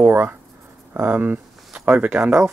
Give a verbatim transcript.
Aura um, over Gandalf.